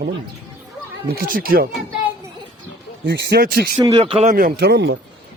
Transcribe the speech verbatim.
Tamam mı? Ne küçük ya. Yükseğe çık, şimdi yakalamıyorum, tamam mı?